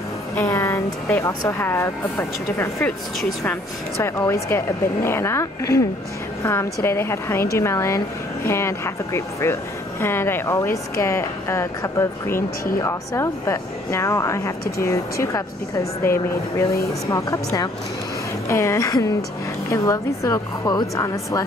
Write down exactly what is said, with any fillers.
and they also have a bunch of different fruits to choose from. So I always get a banana. um, today they had honeydew melon and half a grapefruit. And I always get a cup of green tea also, but now I have to do two cups because they made really small cups now. And I love these little quotes on the Celestial